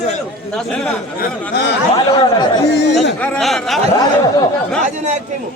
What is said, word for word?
Rajanayak team